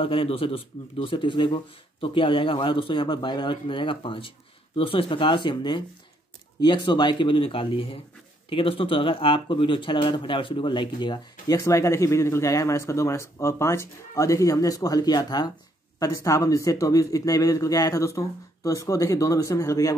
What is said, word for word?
करें दो से दो से तीसरे को तो क्या हो जाएगा हमारा दोस्तों यहाँ पर बाई बराबर कितना जाएगा पाँच। तो दोस्तों इस प्रकार से हमने एक्स और वाई की वैल्यू निकाल ली है। ठीक है दोस्तों, तो अगर आपको वीडियो अच्छा लगा तो फटाफट वीडियो को लाइक कीजिएगा। एक्स वाई का देखिए वीडियो निकल के आया है माइनस का दो माइनस और पाँच, और देखिए हमने इसको हल किया था प्रतिस्थापन जिससे तो भी इतना ही वैल्यू निकल के आया था दोस्तों। तो इसको देखिए दोनों विषय में हल किया